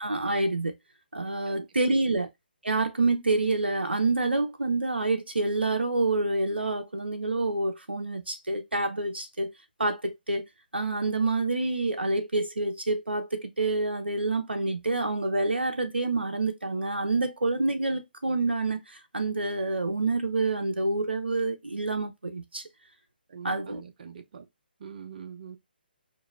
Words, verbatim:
அ ஆயிடுது. அ கண்டிப்பா. தெரியல. யாருக்குமே தெரியல. அந்த அளவுக்கு வந்து ஆயிடுச்சு. எல்லாரும் ஒரு எல்லா குழந்தைகளும் ஒரு ஃபோன் வச்சுட்டு, டேப் வச்சுட்டு, பார்த்துக்கிட்டு, அ அந்த மாதிரி அலைபேசி வச்சு பார்த்துக்கிட்டு, அதெல்லாம் பண்ணிட்டு, அவங்க விளையாடுறதையே மறந்துட்டாங்க. அந்த குழந்தைகளுக்கு உண்டான அந்த உணர்வு, அந்த உறவு இல்லாம போயிடுச்சு. அது கண்டிப்பாங்க, கண்டிப்பா. ம், ம், ம்.